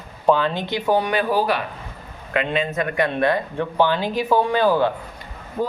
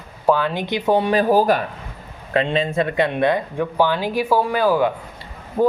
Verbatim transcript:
पानी की फॉर्म में होगा, कंडेंसर के अंदर जो पानी की फॉर्म में होगा वो